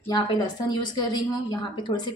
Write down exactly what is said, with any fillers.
यहाँ पे लहसुन यूज़ कर रही हूँ, यहाँ पे थोड़े से